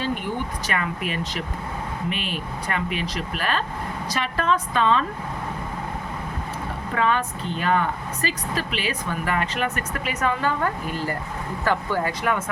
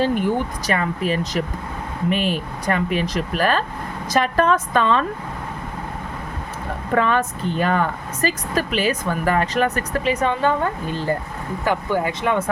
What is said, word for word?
Youth championship மே சாம்பியன்ஷிப்பில் சட்டாஸ்தான் பிராஸ்கியா sixth place வந்தா. ஆக்சுவலாக sixth பிளேஸாக வந்தா அவன் இல்லை, இது தப்பு. ஆக்சுவலாக அவள்